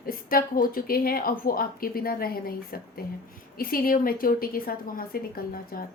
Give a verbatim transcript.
Stuck हो चुके हैं और वो आपके बिना रह नहीं सकते हैं, इसीलिए वो मैच्योरिटी के साथ वहाँ से निकलना चाहते हैं।